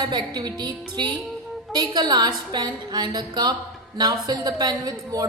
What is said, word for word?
Activity three. Take a large pen and a cup. Now fill the pen with water.